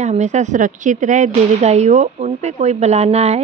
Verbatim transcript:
हमेशा सुरक्षित रहे, दीर्घायु, उन पे कोई बला ना आए।